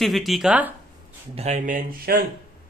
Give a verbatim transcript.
Activity का dimension.